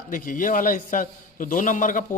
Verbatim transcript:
देखिए ये वाला हिस्सा जो दो नंबर का